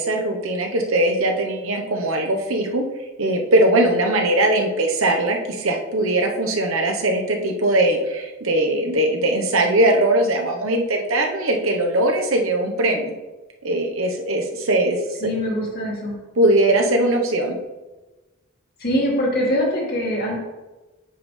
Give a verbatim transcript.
esa rutina que ustedes ya tenían como algo fijo, eh, pero bueno, una manera de empezarla quizás pudiera funcionar hacer este tipo de, de, de- de ensayo y error, o sea, vamos a intentarlo y el que lo logre se lleva un premio. Eh, es, es- se- Sí, se- me gusta eso. pudiera ser una opción. Sí, porque fíjate que